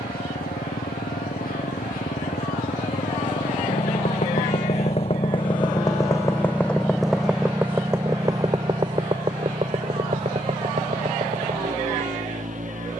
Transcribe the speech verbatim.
(no speech)